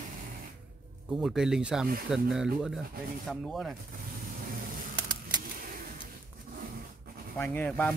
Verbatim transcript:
Cũng một cây linh sam chân lũa nữa. Cây linh sam lũa này. Hoành ba